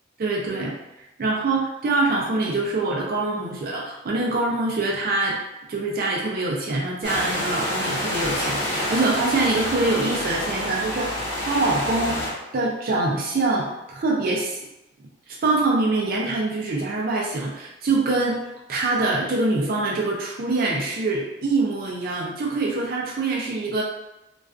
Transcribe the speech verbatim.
对对，然后第二场婚礼就是我的高中同学了。我那个高中同学她就是家里特别有钱，然后嫁的那个老公也特别有钱。而且我发现一个特别有意思的现象，就是她老公的长相特别喜方方面面，言谈举止加上外形，就跟她的这个女方的这个初恋是一模一样的，就可以说她初恋是一个